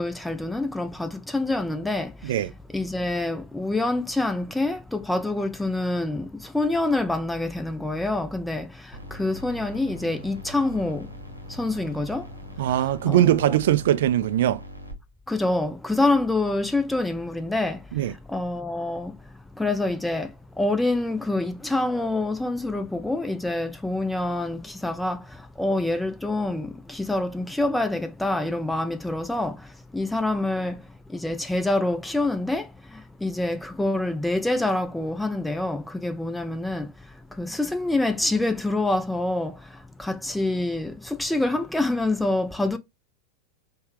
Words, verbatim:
잘 두는 그런 바둑 천재였는데 네. 이제 우연치 않게 또 바둑을 두는 소년을 만나게 되는 거예요. 근데 그 소년이 이제 이창호 선수인 거죠. 아, 그분도 어, 바둑 선수가 되는군요. 그죠. 그 사람도 실존 인물인데 네. 어 그래서 이제 어린 그 이창호 선수를 보고 이제 조은현 기사가 어 얘를 좀 기사로 좀 키워봐야 되겠다 이런 마음이 들어서 이 사람을 이제 제자로 키우는데 이제 그거를 내제자라고 하는데요. 그게 뭐냐면은 그 스승님의 집에 들어와서 같이 숙식을 함께 하면서 바둑